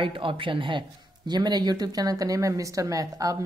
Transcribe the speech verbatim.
Right option है। ये मेरे यूट्यूब चैनल का नेम है मिस्टर मैथ। आप